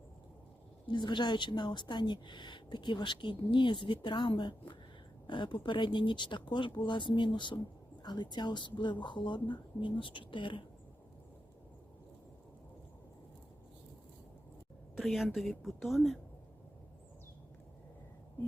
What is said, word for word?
Незважаючи на останні такі важкі дні з вітрами, попередня ніч також була з мінусом, але ця особливо холодна, мінус чотири. Трояндові бутони.